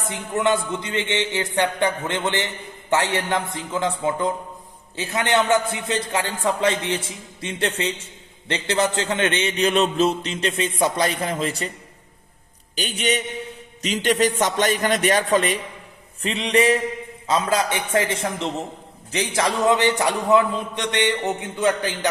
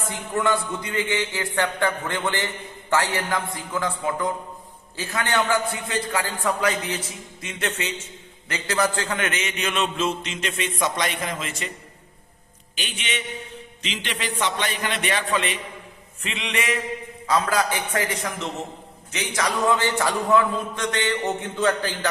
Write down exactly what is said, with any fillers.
Synchronous গতিবেগে এর স্যাপটা ঘুরে বলে তাই এর নাম সিঙ্ক্রোনাস মোটর। এখানে আমরা থ্রি ফেজ কারেন্ট সাপ্লাই দিয়েছি, তিনটে ফেজ দেখতে পাচ্ছ এখানে রেড ইয়েলো ব্লু তিনটে ফেজ সাপ্লাই এখানে হয়েছে। এই যে তিনটে ফেজ সাপ্লাই এখানে দেওয়ার ফলে ফিল্ডে আমরা এক্সাইটেশন দেবো, যেই চালু হবে চালু হওয়ার মুহূর্তেতে ও কিন্তু একটা